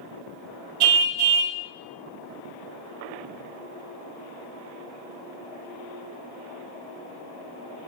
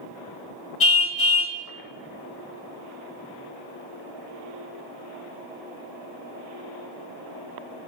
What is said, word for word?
(no speech)